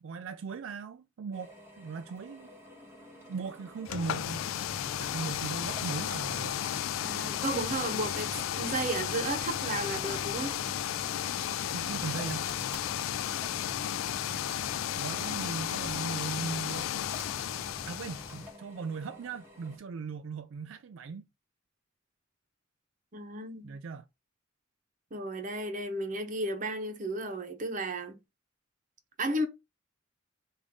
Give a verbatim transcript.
Gọi lá chuối vào, nó buộc lá chuối, buộc thì không cần buộc, buộc thì nó bắt buộc. Tôi cũng thở một cái dây ở giữa thắt là là được đúng không? Không cần dây à? À quên, cho vào nồi hấp nhá, đừng cho luộc luộc nát cái bánh, À, được chưa? rồi đây đây mình đã ghi được bao nhiêu thứ rồi, tức là à, nhưng